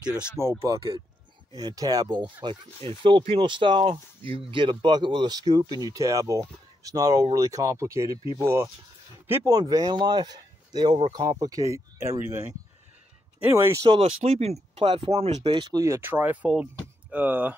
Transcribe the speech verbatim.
get a small bucket and tabble. Like in Filipino style, you get a bucket with a scoop and you tabble. It's not all really complicated. People, uh, people in van life, they overcomplicate everything. Anyway, so the sleeping platform is basically a trifold uh,